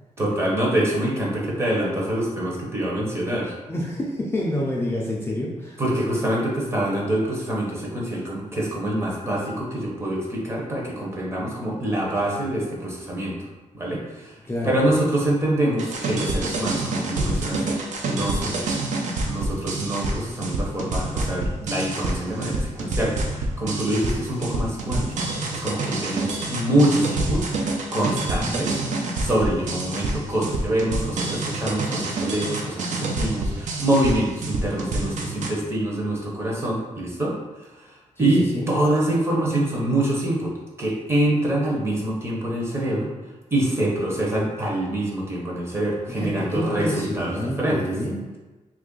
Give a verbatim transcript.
Total, no, de hecho me encanta que te adelantas a los temas que te iba a mencionar, No me digas en serio. porque justamente te estaba hablando del procesamiento secuencial, como- que es como el más básico que yo puedo explicar para que comprendamos como la base de este procesamiento, ¿vale? Pero Claro. nosotros entendemos que los seres humanos, como te mencioné, no somos así. Nosotros no procesamos la forma, o sea, la información de manera secuencial. Como tú lo dices, es un poco más cuántico, como que tenemos muchos inputs constantes sobre el mismo momento, cosas que vemos, cosas que escuchamos, cosas que leemos, cosas que sentimos, movimientos internos de nuestros intestinos, de nuestro corazón, ¿listo? Sí, sí, Y sí. toda esa información son muchos inputs que entran al mismo tiempo en el cerebro y se procesan al mismo tiempo en el cerebro, generando resultados diferentes. Ok.